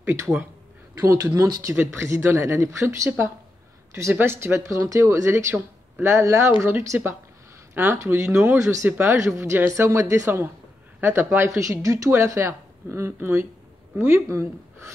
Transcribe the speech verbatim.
Et toi? Toi, on te demande si tu veux être président l'année prochaine, tu sais pas. Tu sais pas si tu vas te présenter aux élections. Là, là, aujourd'hui, tu sais pas. Hein? Tu nous dis non, je sais pas, je vous dirai ça au mois de décembre. Là, t'as pas réfléchi du tout à l'affaire. Mmh, oui. Oui. Mmh.